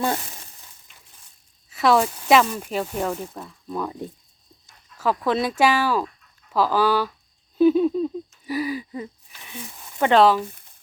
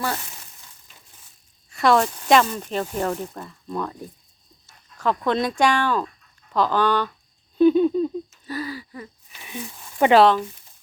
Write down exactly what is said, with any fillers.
เมื่อเขาจำเพียวๆดีกว่าเหมาะดีขอบคุณนะเจ้าผอ. ปะดอง